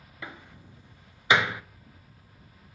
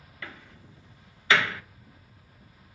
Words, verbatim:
(no speech)